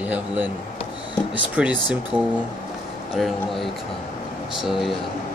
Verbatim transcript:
I have learned it's pretty simple. I don't like um, so yeah.